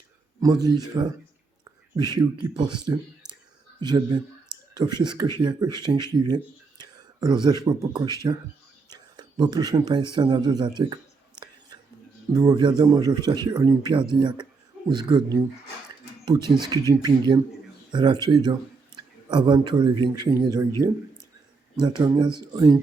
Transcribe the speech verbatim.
modlitwa, wysiłki, posty, żeby to wszystko się jakoś szczęśliwie rozeszło po kościach. Bo proszę Państwa, na dodatek było wiadomo, że w czasie olimpiady, jak uzgodnił Putin z Xi Jinpingiem, raczej do awantury większej nie dojdzie. Natomiast